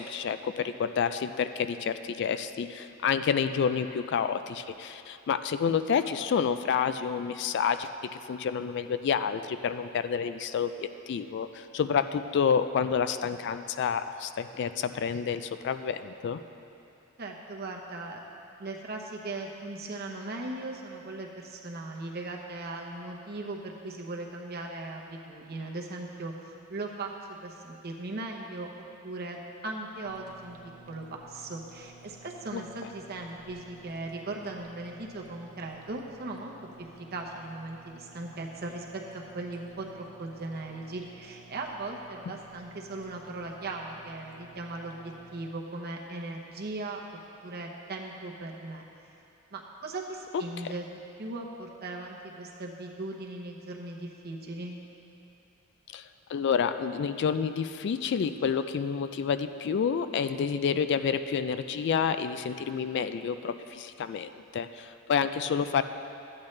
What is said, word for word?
ecco, per ricordarsi il perché di certi gesti, anche nei giorni più caotici. Ma secondo te ci sono frasi o messaggi che funzionano meglio di altri per non perdere di vista l'obiettivo, soprattutto quando la stancanza, stanchezza prende il sopravvento? Certo, guarda, le frasi che funzionano meglio sono quelle personali, legate al motivo per cui si vuole cambiare abitudine. Ad esempio, lo faccio per sentirmi meglio, oppure anche oggi un piccolo passo. E spesso messaggi semplici che ricordano un beneficio concreto sono molto più efficaci nei momenti di stanchezza rispetto a quelli un po' troppo generici. E a volte basta anche solo una parola chiave che richiama l'obiettivo, come energia oppure tempo per me. Ma cosa ti Ok. spinge più a portare avanti queste abitudini nei giorni difficili? Allora, nei giorni difficili quello che mi motiva di più è il desiderio di avere più energia e di sentirmi meglio proprio fisicamente. Poi anche solo fare